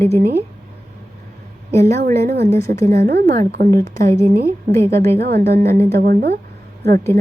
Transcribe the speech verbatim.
ಇದ್ದೀನಿ ಎಲ್ಲ ಉಳ್ಳೆನೂ ಒಂದೇ ಸತಿ ನಾನು ಮಾಡ್ಕೊಂಡಿರ್ತಾ ಇದ್ದೀನಿ ಬೇಗ ಬೇಗ ಒಂದೊಂದನ್ನೇ ತಗೊಂಡು ರೊಟ್ಟಿನ